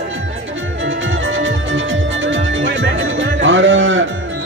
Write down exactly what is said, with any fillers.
और